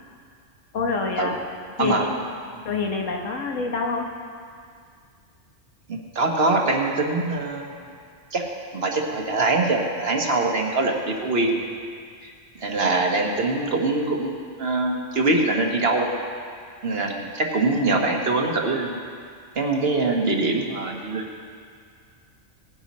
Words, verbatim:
Ủa rồi Ừ, à, không mà thì rồi hè này bạn có đi đâu không? có có đang tính ờ, chắc mà chắc phải cả tháng trời cả tháng sau đang có lịch đi Phú Yên, nên là đang tính cũng cũng ờ, chưa biết là nên đi đâu, nên là chắc cũng nhờ bạn tư vấn thử cái cái địa điểm mà đi du lịch.